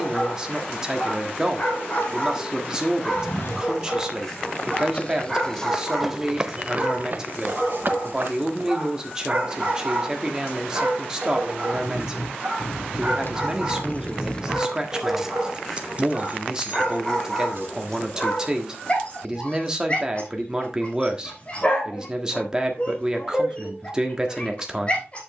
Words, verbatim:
You must not be taken as a goal. You must absorb it consciously. It goes about this as solidly and unromantically. And by the ordinary laws of chance, it achieves every now and then something startling and romantic. He will have as many swings with it as the scratch man. More if he misses the ball altogether upon one or two tees. It is never so bad, but it might have been worse. It is never so bad, but we are confident of doing better next time.